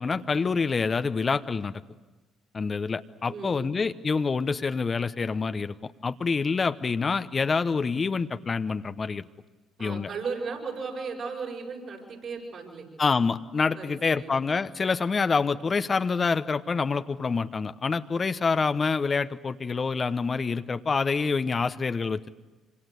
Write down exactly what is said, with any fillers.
ஆனா கல்லூரியில ஏதாவது விழாக்கள் நடக்கும். அந்த இதுல. அப்போ ம். வந்து இவங்க ஒன்று சேர்ந்து வேலை செய்ற மாரி இருக்கும். அப்படி இல்ல அப்படின்னா, ஏதாவது ஒரு ஈவென்ட்ட பிளான் பண்ற மாரி இருக்கும் ஆ இவங்க. கல்லூரினா பொதுவாவே ஏதாவது ஒரு ஈவென்ட் நடத்திட்டே இருப்பாங்களே! ஆமா. அது நடத்திக்கிட்டே சரி. இருப்பாங்க. சில சமயம் அது அவங்க துறை சார்ந்ததா இருக்கிறப்ப நம்மள கூப்பிட மாட்டாங்க. ஆனா துறை சாராம விளையாட்டு போட்டிகளோ, இல்ல அந்த மாரி இருக்கிறப்ப அதையும் இவைங்க ஆசிரியர்கள் வச்சு